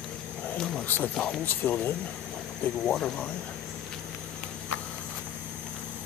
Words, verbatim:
It looks like the hole's filled in, like a big water line.